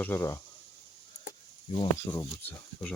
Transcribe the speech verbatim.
Жара. І вон що робиться.